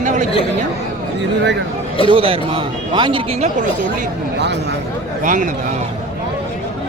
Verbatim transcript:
என்ன விலைக்கு சொல்றீங்க? இருபது ரூபாய்க்கு. இருபதாயிரமா? வாங்கியிருக்கீங்களா? கொண்டு சொல்லி வாங்கினதா?